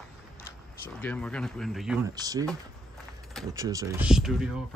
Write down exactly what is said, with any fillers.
So again, we're going to go into Unit C, which is a studio